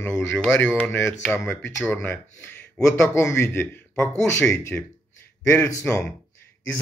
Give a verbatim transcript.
уже вареное, это самое печеное. Вот в таком виде. Покушайте перед сном.